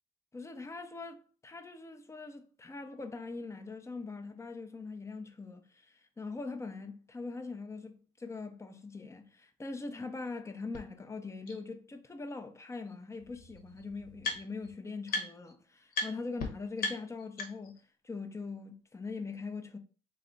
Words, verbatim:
不是，他说他就是说的是他如果答应来这儿上班儿他爸就送他一辆车。然后他本来他说他想要的是这个保时捷，但是他爸给他买了个奥迪 A 六，就就特别老派嘛，他也不喜欢，他就没有也也没有去练车了。然后他这个拿到这个驾照之后，就就反正也没开过车。